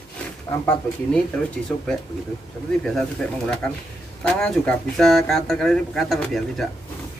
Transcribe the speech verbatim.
empat begini, terus disobek begitu. Seperti biasa sobek menggunakan tangan juga bisa, cutter kali ini cutter biar tidak